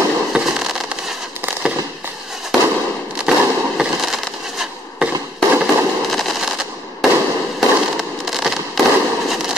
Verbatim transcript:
(no speech)